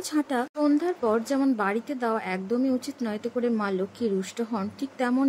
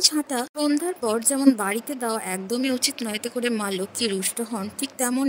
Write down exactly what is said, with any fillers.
ছাঁটা সন্ধ্যার পর যেমন বাড়িতে দেওয়া একদমই উচিত নয়, এতে করে মা লক্ষ্মী রুষ্ট হন, ঠিক তেমন